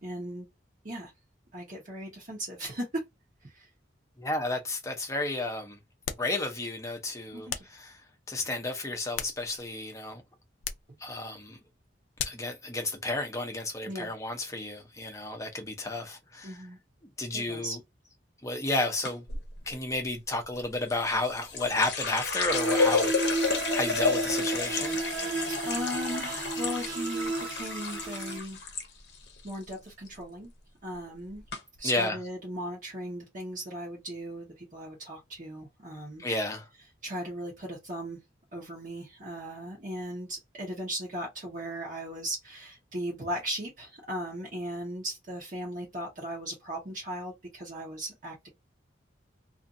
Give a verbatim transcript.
And yeah, I get very defensive. Yeah, that's that's very um, brave of you, you know, Well, to thank you. to stand up for yourself, especially you know um, against against the parent, going against what your Yeah. parent wants for you. You know, that could be tough. Hmm. Did It was. you? What? Yeah. So, can you maybe talk a little bit about how how- what happened after, or what, how how you dealt with the situation? Um, well, he became very more in depth of controlling. Um, Yeah. Started monitoring the things that I would do, the people I would talk to. Um, Yeah. tried to really put a thumb over me. Uh, and it eventually got to where I was the black sheep. Um, and the family thought that I was a problem child because I was acting